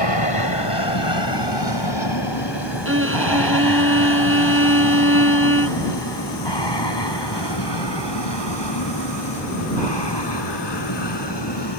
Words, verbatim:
(no speech)